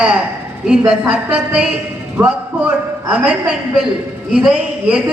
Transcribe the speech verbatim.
இந்த சட்டத்தை வக்ஃப் board amendment bill இதை எதிர்